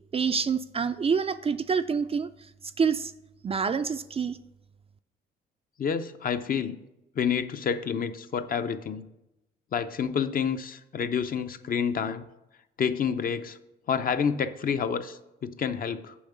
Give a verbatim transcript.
patience, and even a critical thinking skills. Balance is key. Yes, I feel we need to set limits for everything, like simple things, reducing screen time, taking breaks, or having tech free hours, which can help.